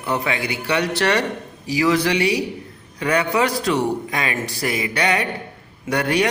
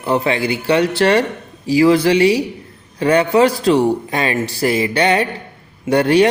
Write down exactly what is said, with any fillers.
of agriculture usually refers to and say that the real